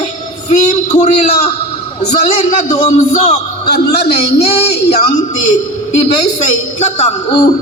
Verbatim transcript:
phim kurila zalen na dom zok kan la nei nge yang ti i be sei tlatang u